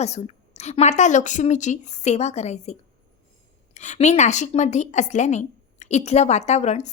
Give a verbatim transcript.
पासून माता लक्ष्मीची सेवा करायचे. मी नाशिकमध्ये असल्याने इथलं वातावरण